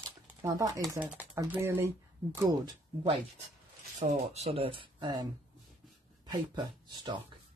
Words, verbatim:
Now that is a, a really good weight for sort of um, paper stock.